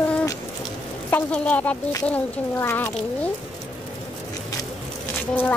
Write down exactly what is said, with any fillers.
Isang hilera dito ng January.